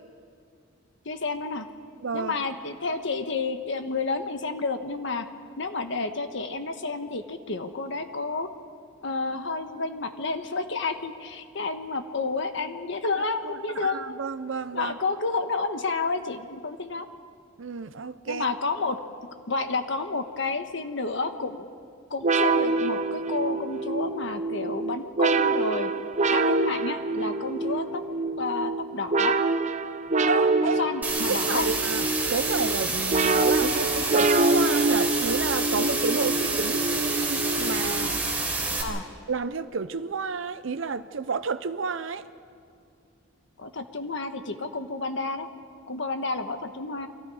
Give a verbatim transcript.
chưa xem nữa nào. Nhưng Vâng. mà theo chị thì người lớn mình xem được, nhưng mà nếu mà để cho trẻ em nó xem thì cái kiểu cô đấy cô ờ, hơi vênh mặt lên với cái anh cái anh mà bù ấy, anh dễ thương lắm, dễ thương. À, vâng vâng Mà vâng. cô cứ hỗn hỗn làm sao ấy, chị cũng không thích lắm. Ừ, ok. Nhưng mà có một, vậy là có một cái phim nữa cũng cũng xây dựng một cái cô công chúa mà kiểu bắn cung rồi khá lớn mạnh á, là công chúa tóc ờ, tóc đỏ, tóc xoăn mà đỏ. Có phải là nó làm kiểu như là ý là có một cái nội dung mà À, làm theo kiểu Trung Hoa ấy, ý là theo võ thuật Trung Hoa ấy. võ thuật Trung Hoa thì chỉ có Kung Fu Panda đấy. Kung Fu Panda là võ thuật Trung Hoa.